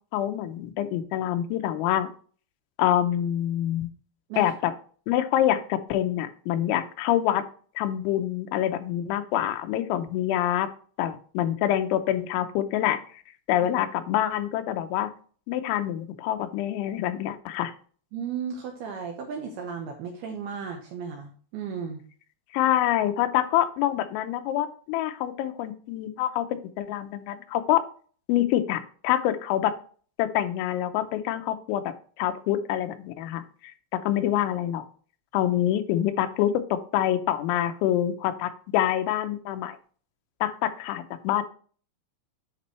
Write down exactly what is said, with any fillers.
เขาเหมือนเป็นอิสลามที่แบบว่าเอ่อแอไม่บแบบไม่ค่อยอยากจะเป็นอ่ะเหมันอยากเข้าวัดทำบุญอะไรแบบนี้มากกว่าไม่สวมฮิญาบแบบเหมือนแสดงตัวเป็นชาวพุทธนี่แหละแต่เวลากลับบ้านก็จะแบบว่าไม่ทานหมูกับพ่อกับแม่อะไรแบบเนี้ยค่ะอืมเข้าใจก็เป็นอิสลามแบบไม่เคร่งมากใช่ไหมคะอืมใช่เพราะตั๊กก็มองแบบนั้นนะเพราะว่าแม่เขาเป็นคนจีนพ่อเขาเป็นอิสลามดังนั้นเขาก็มีสิทธิ์อะถ้าเกิดเขาแบบจะแต่งงานแล้วก็ไปสร้างครอบครัวแบบชาวพุทธอะไรแบบเนี้ยค่ะตั๊กก็ไม่ได้ว่าอะไรหรอกคราวนี้สิ่งที่ตั๊กรู้สึกตกใจต่อมาคือพอตั๊กย้ายบ้านมาใหม่ตั๊กตัดขาดจากบ้าน